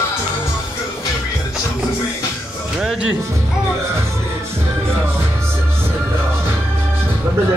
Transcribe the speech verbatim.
Ready?